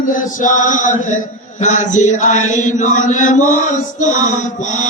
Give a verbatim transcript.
Kazi Ainul Mustafa